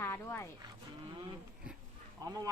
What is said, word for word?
ด้วยอ๋อเมื่อวาน